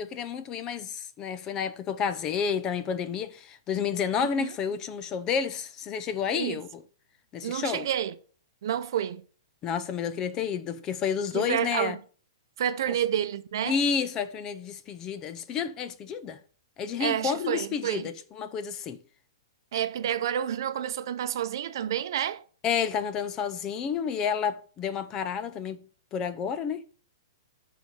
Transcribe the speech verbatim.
Eu queria muito ir, mas né, foi na época que eu casei, também pandemia. dois mil e dezenove, né? Que foi o último show deles. Você chegou aí eu, nesse não show? Não cheguei. Não fui. Nossa, mas eu queria ter ido, porque foi dos dois, foi né? A, foi a turnê deles, né? Isso, a turnê de despedida. Despedida? É despedida? É de reencontro e despedida, foi. Tipo uma coisa assim. É, porque daí agora o Júnior começou a cantar sozinho também, né? É, ele tá cantando sozinho e ela deu uma parada também por agora, né?